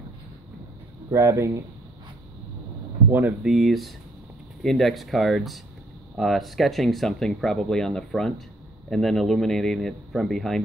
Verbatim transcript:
grabbing one of these index cards, uh, sketching something probably on the front, and then illuminating it from behind